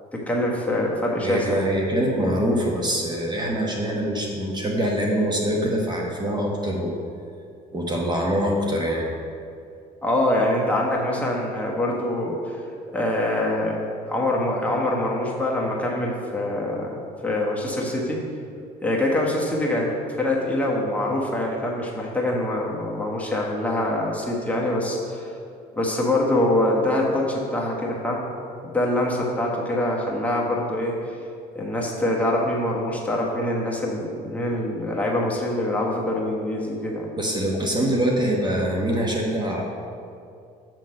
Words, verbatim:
تتكلم في فرق شاسع يعني. هي كانت معروفة، بس إحنا عشان إحنا مش بنشجع اللعيبة المصرية وكده فعرفناها أكتر و... وطلعناها أكتر يعني. اه يعني انت عندك مثلا برضو آه عمر عمر مرموش بقى لما كمل في في مانشستر سيتي. آه، كده كده مانشستر سيتي كانت فرقة تقيلة ومعروفة يعني، فاهم، مش محتاجة إن مرموش يعمل لها صيت يعني. بس بس برضو ده التاتش بتاعها كده، فاهم، ده اللمسة بتاعته كده خلاها برضو إيه، الناس تعرف مين مرموش، تعرف مين الناس ال- مين اللعيبة المصريين اللي بيلعبوا في الدوري الإنجليزي كده. بس لو قسمت دلوقتي هيبقى مين هشجع؟